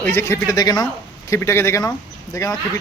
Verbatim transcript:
ওই যে খেপিটা দেখে নাও, খেপিটাকে দেখে নাও, দেখে নাও খেপি